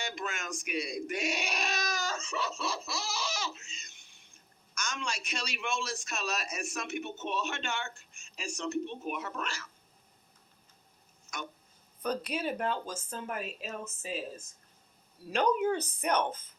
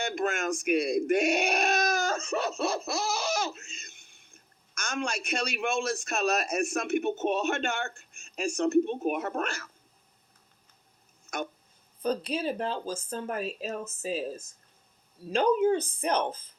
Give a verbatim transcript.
brown skin. Damn. I'm like Kelly Rowland's color, and some people call her dark, and some people call her brown. Oh. Forget about what somebody else says. Know yourself.